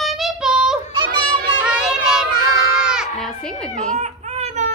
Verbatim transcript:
Now sing with me.